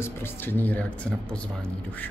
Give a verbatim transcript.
bezprostřední reakce na pozvání duše.